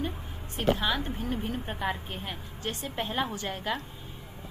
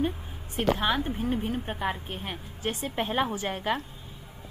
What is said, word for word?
सिद्धांत भिन्न भिन्न प्रकार के हैं। जैसे पहला हो जाएगा